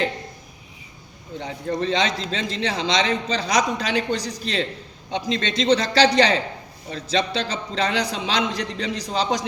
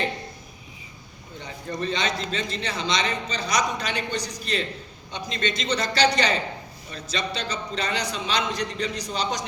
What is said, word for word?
राधिका बोली, आज दिव्यन जी ने हमारे ऊपर हाथ उठाने की कोशिश की है, अपनी बेटी को धक्का दिया है, और जब तक अब पुराना सम्मान मुझे दिव्यन जी से वापस